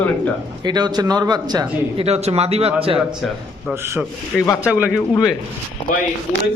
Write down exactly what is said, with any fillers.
এটা হচ্ছে নর বাচ্চা, এটা হচ্ছে মাদি বাচ্চা। দর্শক এই বাচ্চাগুলো কি উড়বে ভাই?